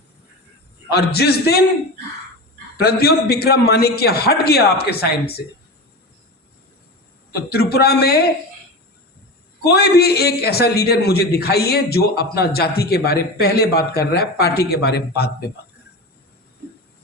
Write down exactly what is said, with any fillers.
और जिस दिन प्रद्युत विक्रम माणिक्य हट गया आपके साइड से, तो त्रिपुरा में कोई भी एक ऐसा लीडर मुझे दिखाइए जो अपना जाति के बारे में पहले बात कर रहा है, पार्टी के बारे में बाद में बात कर रहा है।